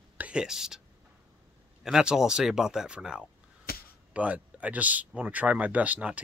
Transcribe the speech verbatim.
pissed. And that's all I'll say about that for now. But I just want to try my best not to